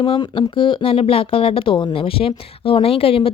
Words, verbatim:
നമുക്ക് നല്ല ബ്ലാക്ക് കളറായിട്ട് തോന്നുന്നത്. പക്ഷേ അത് ഉണങ്ങി കഴിയുമ്പോൾ